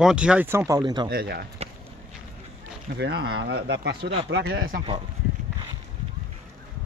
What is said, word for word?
Ponte já é de São Paulo, então? É, já. Não, não, da passou da placa já é São Paulo.